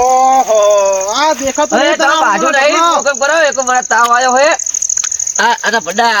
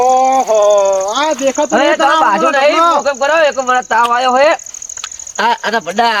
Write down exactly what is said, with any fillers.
ઓહો આ દેખાતું નહીં તારા બાજુ નહીં ભૂકંપ કરો એક વાર તાવ આવ્યો હે આ આના બડા